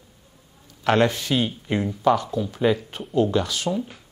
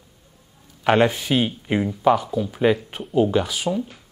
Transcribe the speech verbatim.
à la fille et une part complète au garçon,